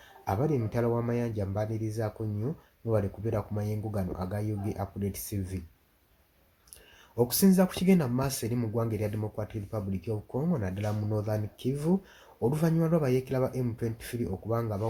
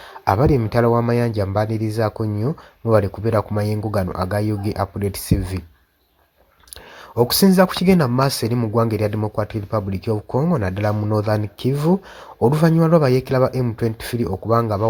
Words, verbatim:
Abali emitala w'amayanja mbanirizaako nnyo mwebale kubeera ku mayengo gano aga U G Update T V. Okusinziira ku kigenda mu maaso eri mu ggwanga erya Democratic Republic of Congo naddala mu Northern Kivu oluvannyuma lw'abayeekera ba M twenty-three okubanga